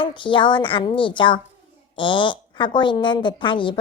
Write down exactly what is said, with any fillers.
귀여운 앞니죠. 에 하고 있는 듯한 입을